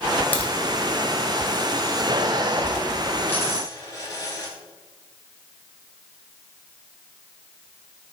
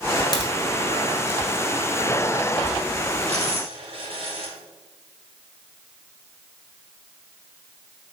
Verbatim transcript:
(no speech)